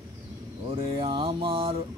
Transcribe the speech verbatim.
ওরে আমার